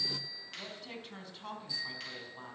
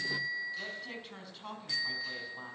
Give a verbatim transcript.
Let's take turns talking to my players, Lana.